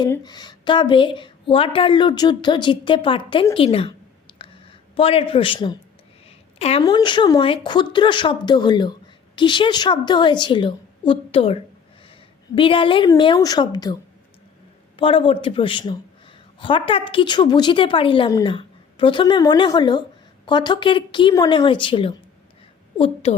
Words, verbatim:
তবে ওয়াটারলুর যুদ্ধ জিততে পারতেন কি না? পরের প্রশ্ন, এমন সময় ক্ষুদ্র শব্দ হলো, কিসের শব্দ হয়েছিল? উত্তর, বিড়ালের মেউ শব্দ। পরবর্তী প্রশ্ন, হঠাৎ কিছু বুঝিতে পারিলাম না, প্রথমে মনে হলো, কথকের কি মনে হয়েছিল? উত্তর,